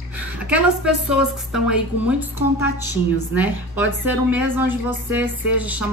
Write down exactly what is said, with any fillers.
Aquelas pessoas que estão aí com muitos contatinhos, né? Pode ser um mês onde você seja chamado